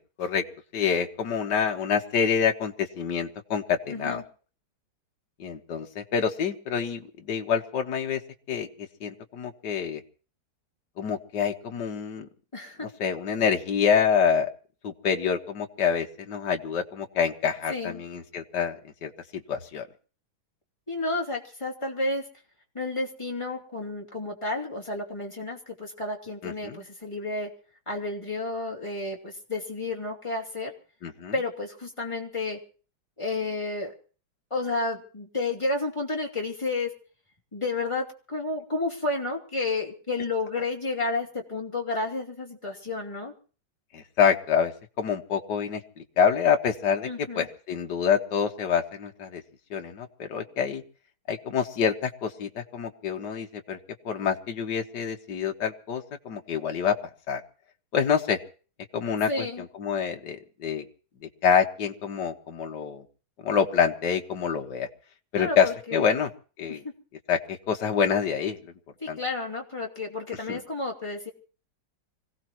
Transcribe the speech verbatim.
correcto, sí, es como una una serie de acontecimientos concatenados. Ujú. Y entonces pero sí, pero y de igual forma hay veces que que siento como que como que hay como un, no sé, una energía superior como que a veces nos ayuda como que a encajar Sí. también en cierta en ciertas situaciones. Sí, no, o sea, quizás tal vez no el destino con como tal, o sea, lo que mencionas que, pues, cada quien tiene, Ujú, pues, ese libre albedrío de, pues, decidir, ¿no?, qué hacer, ujú, pero, pues, justamente, eh, o sea, te llegas a un punto en el que dices: "De verdad, ¿cómo cómo fue, no?, que que logré exacto, llegar a este punto gracias a esa situación", ¿no? exacto, a veces como un poco inexplicable, a pesar de que, Ujú. pues, sin duda todo se basa en nuestras decisiones, ¿no? Pero es que hay hay como ciertas cositas como que uno dice: "Pero es que por más que yo hubiese decidido tal cosa, como que igual iba a pasar". Pues no sé, es como una Sí. cuestión como de de de de cada quien como como lo como lo plantee y como lo vea. Pero el Claro, caso es que, porque bueno, que que saques cosas buenas de ahí, es lo sí, importante. claro, ¿no? Pero que porque también es como te decía